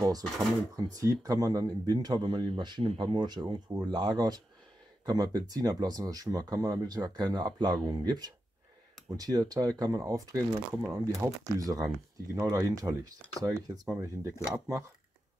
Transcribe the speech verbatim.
So, so kann man im Prinzip, kann man dann im Winter, wenn man die Maschine ein paar Monate irgendwo lagert, kann man Benzin ablassen oder Schwimmer, kann man, damit es ja keine Ablagerungen gibt. Und hier der Teil kann man aufdrehen und dann kommt man an die Hauptdüse ran, die genau dahinter liegt. Das zeige ich jetzt mal, wenn ich den Deckel abmache.